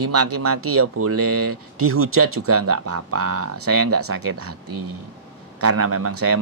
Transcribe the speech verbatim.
Dimaki-maki ya boleh, dihujat juga nggak apa-apa. Saya nggak sakit hati. Karena memang saya